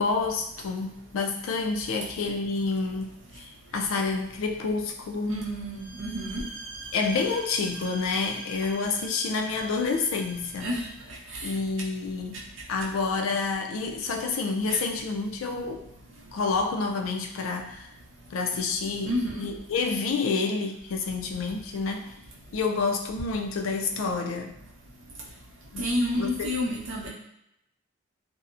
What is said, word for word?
Gosto bastante aquele A Saga do Crepúsculo. Uhum, uhum. É bem antigo, né? Eu assisti na minha adolescência. E agora... E, só que assim, recentemente eu coloco novamente pra, pra assistir. Uhum. E revi ele recentemente, né? E eu gosto muito da história. Tem um Você... filme também.